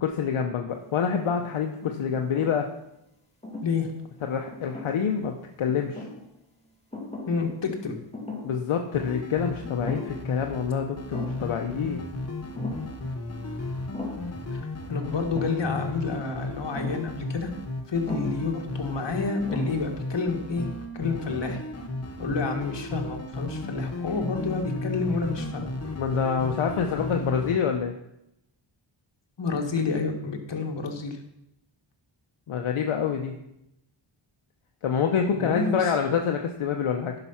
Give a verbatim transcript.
الكرسي اللي جنبك بقى، وانا احب اقعد حريم في الكرسي اللي جنبي. ليه بقى؟ ليه؟ عشان الحريم ما بتتكلمش، امم بتكتم. بالظبط، الرجاله مش طبيعيين في الكلام والله يا دكتور، مش طبيعيين. انا برضه جالي عميل اللي هو عيان قبل كده، فضل يبطل معايا اللي بقى بيتكلم ايه؟ بيتكلم فلاحي. اقول له يا عم مش فاهم، ما بفهمش فلاحي، هو برضه بقى بيتكلم وانا مش فاهم. ما انت مش عارف ان ثقافتك برازيلي ولا ايه؟ برازيلي، ايوه بيتكلم برازيلي. ما غريبه قوي دي. طب ما ممكن يكون كان عايز يتفرج على مسلسل لا كاسا دي بابل ولا حاجه.